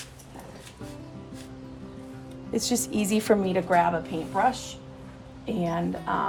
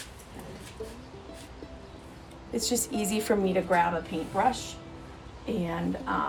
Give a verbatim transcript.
It's just easy for me to grab a paintbrush and um,